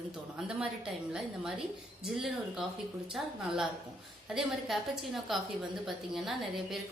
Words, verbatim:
தோணும். அந்த மாதிரி டைம்ல இந்த மாதிரி ஜில்லுன்னு ஒரு காஃபி குடிச்சா நல்லா இருக்கும். அதே மாதிரி கேப்பச்சினோ காஃபி வந்து பாத்தீங்கன்னா நிறைய பேருக்கு